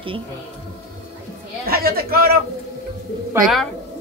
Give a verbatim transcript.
Aquí. Ah, yo te cobro. Para.